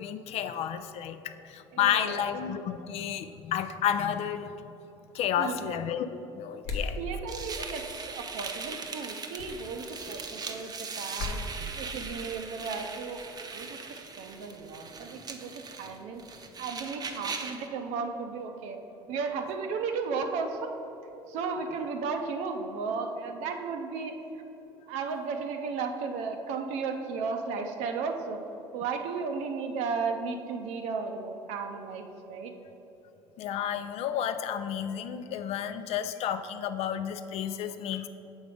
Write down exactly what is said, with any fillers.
being chaos. Like my life would be at another chaos level. No, yes. Yes, I think that's a possible too. See, going to Portugal, Japan, it could be Korea. So we could just spend a lot. But if we go to Thailand, I believe half of the amount would be okay. We are happy. We don't need to work also. So we can without you know work. And that would be. I would definitely love to uh, come to your kiosk lifestyle also. Why do we only need uh, need to lead a you know, calm life, right? Yeah, you know what's amazing? Even just talking about these places makes